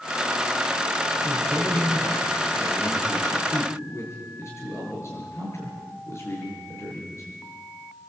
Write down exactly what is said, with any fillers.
With his two elbows on the counter, was reading a dirty newspaper.